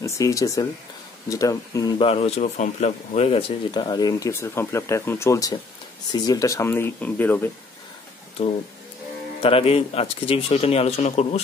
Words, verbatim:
CHSL যেটা বার হয়েছে বা ফর্ম ফিল আপ হয়ে গেছে যেটা, আর এমটিএসএল ফর্ম ফিল আপটা এখন চলছে, সিজিএলটা সামনেই বেরোবে। তো তার আগে আজকে যে বিষয়টা নিয়ে আলোচনা করব